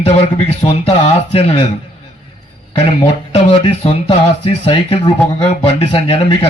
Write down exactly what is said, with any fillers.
ఇంతవరకు మీకు సొంత ఆస్తి అని లేదు, కానీ మొట్టమొదటి సొంత ఆస్తి సైకిల్ రూపకంగా బండి సంజయ్ మీకు